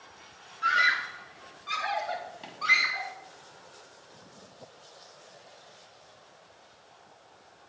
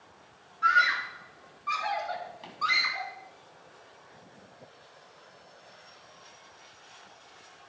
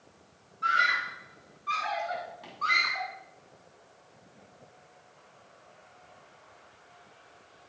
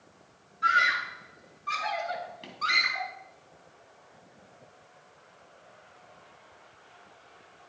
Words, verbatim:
(no speech)